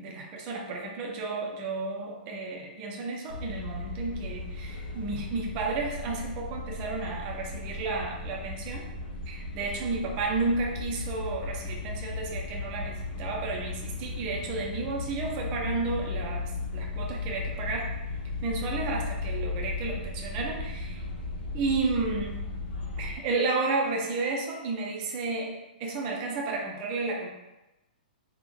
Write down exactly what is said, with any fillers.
de las personas. Por ejemplo, yo, yo eh, pienso en eso en el momento en que mis, mis padres hace poco empezaron a, a recibir la, la pensión. De hecho, mi papá nunca quiso recibir pensión, decía que no la necesitaba, pero yo insistí, y de hecho de mi bolsillo fue pagando las, las cuotas que había que pagar mensuales hasta que logré que lo pensionaran. Y mmm, él ahora recibe eso y me dice, eso me alcanza para comprarle la